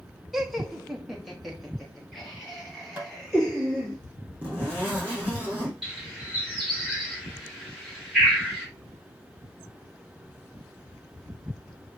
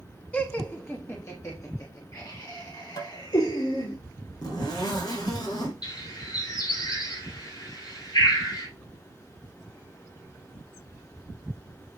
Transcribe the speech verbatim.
(no speech)